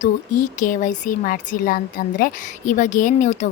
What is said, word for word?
ಮತ್ತು ಈ K Y C ಮಾಡಿಸಿಲ್ಲ ಅಂತಂದರೆ ಇವಾಗ ಏನು ನೀವು